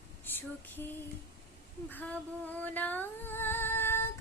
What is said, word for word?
সখী ভাবনা